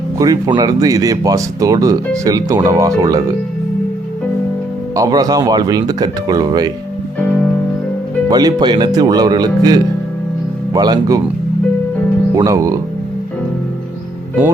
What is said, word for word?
குறிப்புணர்ந்து இதே பாசத்தோடு செலுத்தும் உணவாக உள்ளது. ஆபிரகாம் வாழ்விலிருந்து கற்றுக்கொள்பவை. வழிப்பயணத்தில் உள்ளவர்களுக்கு வழங்கும் உணவு